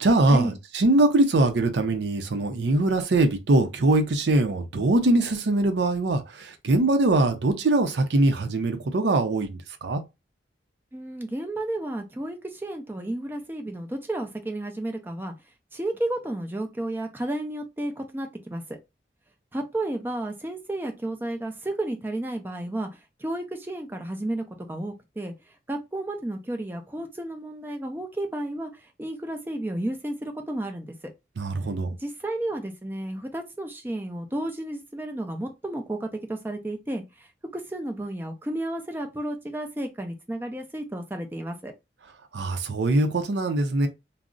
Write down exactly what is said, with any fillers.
じゃあ、はい。進学率を上げるために、そのインフラ整備と教育支援を同時に進める場合は、現場ではどちらを先に始めることが多いんですか？うん、現場では教育支援とインフラ整備のどちらを先に始めるかは、地域ごとの状況や課題によって異なってきます。例えば先生や教材がすぐに足りない場合は教育支援から始めることが多くて、学校までの距離や交通の問題が大きい場合はインフラ整備を優先することもあるんです。なるほど。実際にはですね、ふたつの支援を同時に進めるのが最も効果的とされていて、複数の分野を組み合わせるアプローチが成果につながりやすいとされています。ああ、そういうことなんですね。